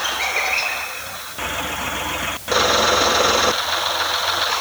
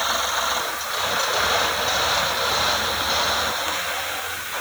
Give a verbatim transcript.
(no speech)